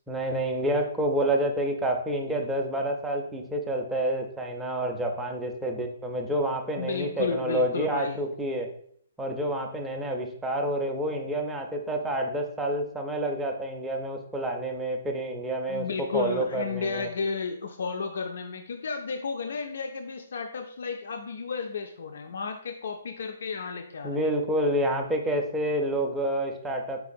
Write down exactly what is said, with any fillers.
नहीं नहीं, इंडिया को बोला जाता है कि काफी इंडिया दस बारह साल पीछे चलता है चाइना और जापान जैसे देशों में, जो वहाँ पे नई नई बिल्कुल टेक्नोलॉजी बिल्कुल आ भाई। चुकी है और जो वहाँ पे नए नए आविष्कार हो रहे हैं, वो इंडिया में आते तक आठ दस साल समय लग जाता है इंडिया में उसको लाने में, फिर इंडिया में उसको बिल्कुल फॉलो करने इंडिया में। के फॉलो करने में, क्योंकि आप देखोगे ना इंडिया के भी स्टार्टअप्स लाइक अब यूएस बेस्ड हो रहे हैं, वहां के कॉपी करके यहाँ लेके आ रहे हैं। बिल्कुल, यहाँ पे कैसे लोग स्टार्टअप